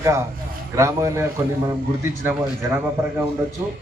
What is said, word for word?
గ్రామాల్లో కొన్ని మనం గుర్తించినాము, అది జనాభా పరంగా ఉండొచ్చు,